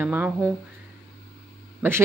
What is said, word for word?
معه